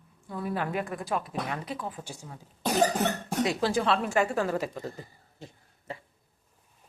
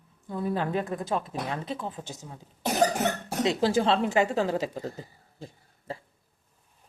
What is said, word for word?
నేను అంగి అక్కడ చాక్ తిని అందుకే కాఫ్ వచ్చేసి మాది కొంచెం హాట్ మిల్క్ అయితే తొందరగా తగ్గిపోతుంది.